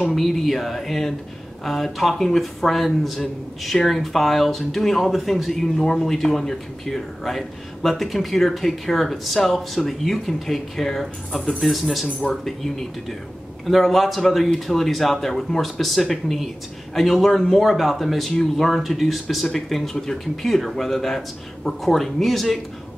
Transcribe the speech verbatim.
media and uh, talking with friends and sharing files and doing all the things that you normally do on your computer, right? Let the computer take care of itself so that you can take care of the business and work that you need to do. And there are lots of other utilities out there with more specific needs, and you'll learn more about them as you learn to do specific things with your computer, whether that's recording music